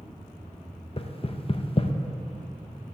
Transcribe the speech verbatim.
(no speech)